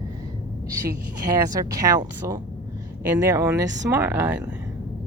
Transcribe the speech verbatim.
She has her council, and they're on this smart island.